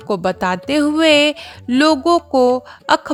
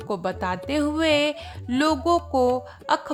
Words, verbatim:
को बताते हुए लोगों को